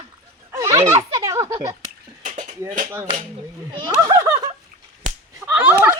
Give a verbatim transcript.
Ay, basta naman. Iyara pa. Oh!